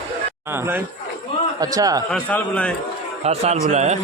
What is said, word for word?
हाँ अच्छा, हर साल बुलाए हर साल बुलाया।